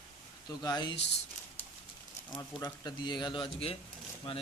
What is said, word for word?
তো গাইস আমার প্রোডাক্টটা দিয়ে গেল আজকে, মানে